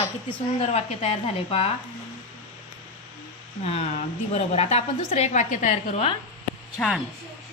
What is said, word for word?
किती सुंदर वाक्य तयार झाले पहा. हां अगदी बरोबर. आता आपण दुसरं एक वाक्य तयार करू. हां छान.